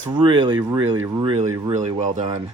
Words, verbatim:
It's really, really, really, really well done.